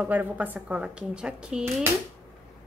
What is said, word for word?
Agora eu vou passar cola quente aqui.